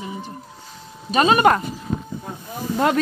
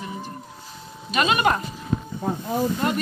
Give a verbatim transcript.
जानो ना बा